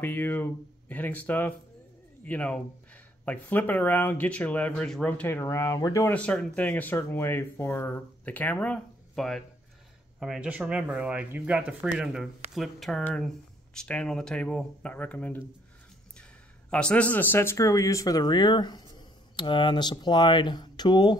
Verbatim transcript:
you hitting stuff, you know, like flip it around, get your leverage, rotate around. We're doing a certain thing a certain way for the camera, but I mean, just remember, like, you've got the freedom to flip, turn, stand on the table. Not recommended. Uh, so this is a set screw we use for the rear, uh, and the supplied tool.